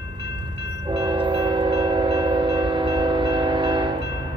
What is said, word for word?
(no speech)